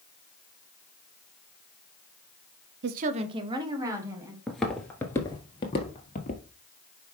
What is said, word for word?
His children came running around him and